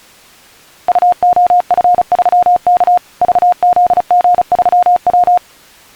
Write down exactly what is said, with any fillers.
(no speech)